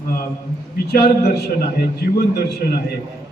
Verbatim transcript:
विचार दर्शन आहे, जीवन दर्शन आहे.